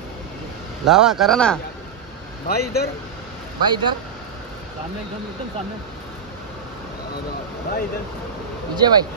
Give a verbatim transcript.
लावा करा ना भाई, इधर भाई, इधर सामने एकदम एकदम सामने भाई, इधर विजय भाई।